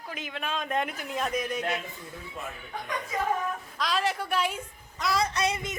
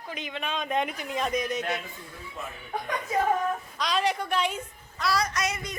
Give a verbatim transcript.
ਕੁੜੀ ਬਣਾਉਂਦਾ ਉਹਨੂੰ ਚੁੰਨੀਆਂ ਦੇ ਦੇ ਕੇ। ਆ ਵੇਖੋ ਗਾਈਸ, ਆ ਇਹ ਵੀਰ